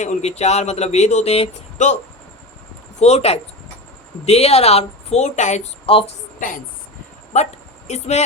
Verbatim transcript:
हैं, उनके चार मतलब वेद होते हैं। तो four types, there are four types of tense, but इसमें